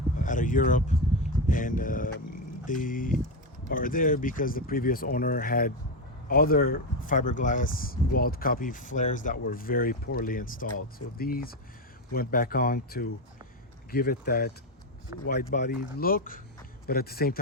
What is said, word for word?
out of Europe, and um, they are there because the previous owner had other fiberglass walled copy flares that were very poorly installed. So these went back on to give it that wide body look, but at the same time